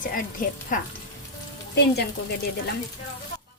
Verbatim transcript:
আর ঢেপা তিনজন করে দিয়ে দিলাম।